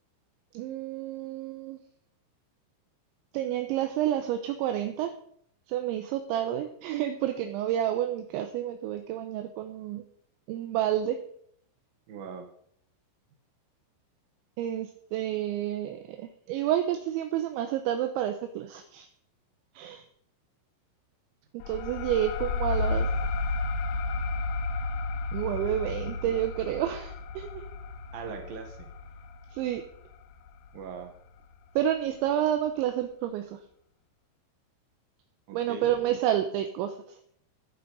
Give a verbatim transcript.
Mm, tenía clase a las ocho cuarenta. Se me hizo tarde porque no había agua en mi casa y me tuve que bañar con un, un balde. Wow. Este, igual que este siempre se me hace tarde para esta clase. Entonces llegué como a las nueve veinte, yo creo. A la clase. Sí, Wow. pero ni estaba dando clase el profesor. Ok. Bueno, pero me salté cosas.